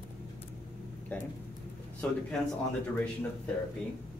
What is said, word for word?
Okay? So it depends on the duration of therapy.